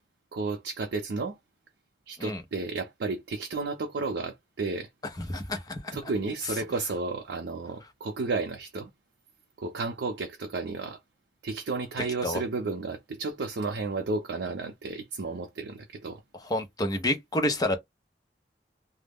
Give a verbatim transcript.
こう地下鉄の人っうん。てやっぱり適当なところがあって、特にそれこそあの国外の人、こう観光客とかには適当に対応する適当。部分があって、ちょっとその辺はどうかななんていつも思ってるんだけど。本当にびっくりしたら